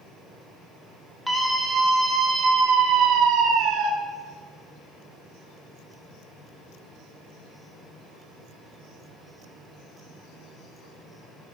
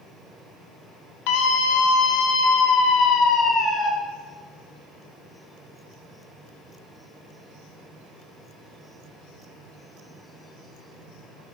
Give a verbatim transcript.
(no speech)